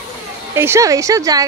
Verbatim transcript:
এইসব এইসব জায়গা